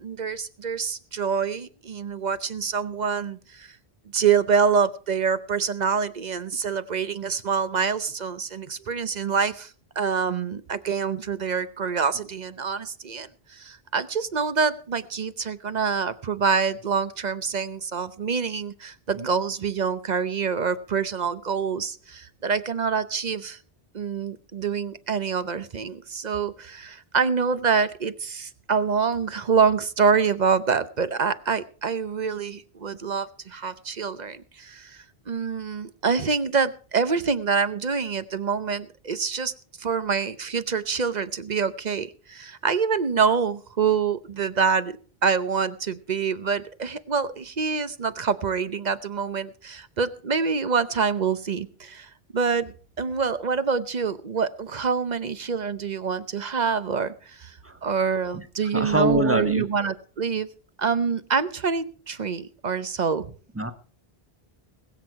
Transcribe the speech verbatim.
there's there's joy in watching someone develop their personality and celebrating a small milestones and experiencing life um, again through their curiosity and honesty. And I just know that my kids are gonna provide long-term sense of meaning that goes beyond career or personal goals that I cannot achieve mm, doing any other thing. So I know that it's a long, long story about that, but I, I, I really would love to have children. Mm, I think that everything that I'm doing at the moment is just for my future children to be okay. I even know who the dad I want to be, but eh, well, he is not cooperating at the moment. But maybe one time we'll see. But um, well, what about you? What? How many children do you want to have, or or do you H- How know old where are you you? want to live? Um, I'm twenty-three or so. Huh?